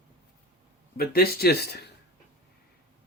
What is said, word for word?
But this just...